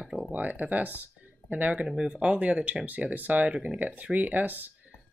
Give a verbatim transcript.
capital Y of S. And now we're going to move all the other terms to the other side. We're going to get three S